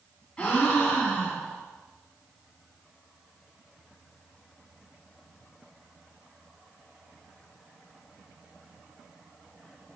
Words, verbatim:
(no speech)